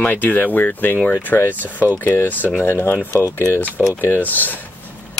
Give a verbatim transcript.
Might do that weird thing where it tries to focus and then unfocus, focus.